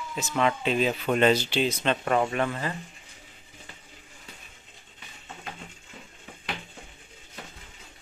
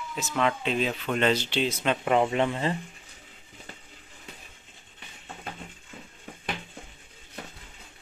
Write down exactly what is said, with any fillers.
Smart TV है full H D, इसमें problem है।